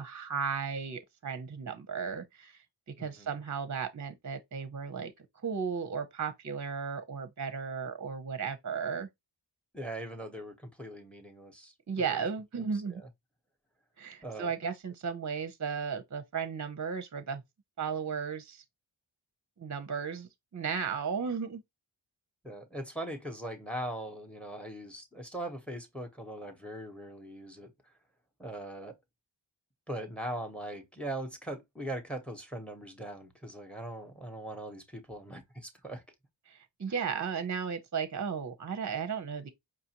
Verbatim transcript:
a high friend number because Mhm. somehow that meant that they were like cool or popular or better or whatever. Yeah, even though they were completely meaningless Yeah. relationships, yeah. So Uh, I guess in some ways the the friend numbers were the followers numbers now. yeah, it's funny because like, now, you know, I use I still have a Facebook, although I very rarely use it, uh, but now I'm like, "Yeah, let's cut we gotta cut those friend numbers down because like, I don't I don't want all these people on my Facebook." Yeah, and now it's like, "Oh, I don't I don't know